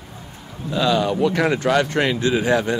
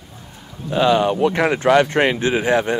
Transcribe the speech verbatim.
Uh, what kind of drivetrain did it have in it?